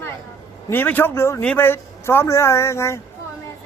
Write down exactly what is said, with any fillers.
หนีไปชกหรือหนีไปซ้อมหรืออะไรยังไง